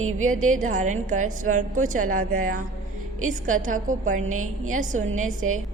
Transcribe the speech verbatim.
दिव्य देह धारण कर स्वर्ग को चला गया। इस कथा को पढ़ने या सुनने से